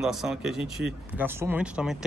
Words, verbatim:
Fundação que a gente gastou muito também.